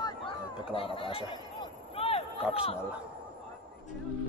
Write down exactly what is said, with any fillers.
Että Klaara pääsee kaksi nolla.